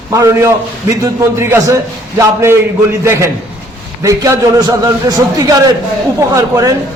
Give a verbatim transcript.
মাননীয় বিদ্যুৎ মন্ত্রীর কাছে যে আপনি এই গলি দেখেন, দেখা জনসাধারণকে সত্যিকারের উপকার করেন।